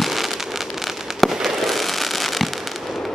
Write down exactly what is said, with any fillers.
(no speech)